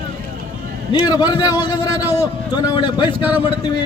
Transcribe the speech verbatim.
ನೀರು ಬರದೇ ಹೋಗಿದ್ರೆ ನಾವು ಚುನಾವಣೆ ಬಹಿಷ್ಕಾರ ಮಾಡ್ತೀವಿ.